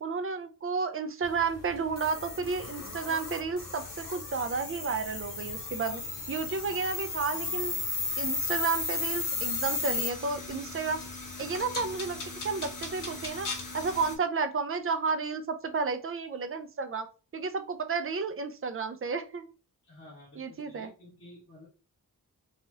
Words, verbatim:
उन्होंने उनको इंस्टाग्राम पे ढूँढा, तो फिर ये इंस्टाग्राम पे रील्स सबसे कुछ ज़्यादा ही वायरल हो गई उसके बाद में। यूट्यूब वगैरह भी था, लेकिन इंस्टाग्राम पे रील्स एकदम चली है। तो इंस्टाग्राम ये ना शायद मुझे लगता है कि हम बच्चे से पूछे ना, ऐसा कौन सा प्लेटफॉर्म है जहाँ रील सबसे पहले, तो ये बोलेगा इंस्टाग्राम, क्योंकि सबको पता है रील इंस्टाग्राम से है। हाँ, हाँ, ये बिल्कुल चीज़ सही है। है। क्योंकि मतलब